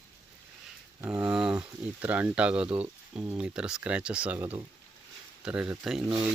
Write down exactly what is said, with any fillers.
ಈ ಥರ ಅಂಟಾಗೋದು, ಈ ಥರ ಸ್ಕ್ರ್ಯಾಚಸ್ ಆಗೋದು ಈ ಥರ ಇರುತ್ತೆ. ಇನ್ನು